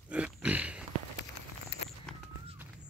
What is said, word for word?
(no speech)